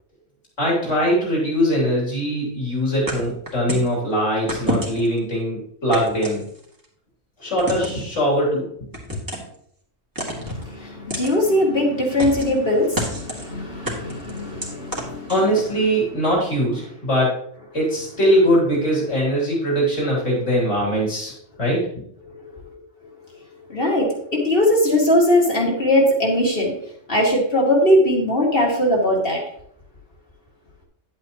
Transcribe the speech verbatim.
I try to reduce energy use at home, turning off lights, not leaving things plugged in. Shorter shower too. Do you see a big difference in your bills? Honestly, not huge, but it's still good because energy production affect the environments, right? Right, it uses resources and creates emission. I should probably be more careful about that.